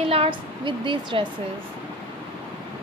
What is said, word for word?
nail arts with these dresses.